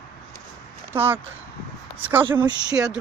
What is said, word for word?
так, скажімо, щедро.